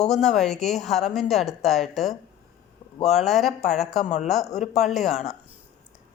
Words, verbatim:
പോകുന്ന വഴിക്ക് ഹറമിൻ്റെ അടുത്തായിട്ട് വളരെ പഴക്കമുള്ള ഒരു പള്ളി കാണാം.